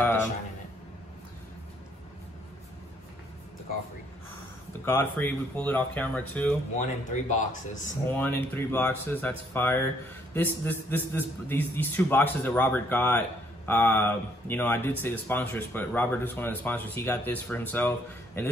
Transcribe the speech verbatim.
Um, shine in it. The Godfrey. The Godfrey, we pulled it off camera too. One in three boxes. One in three boxes. That's fire. This, this, this, this, these, these two boxes that Robert got. Uh, you know, I did say the sponsors, but Robert is one of the sponsors. He got this for himself, and this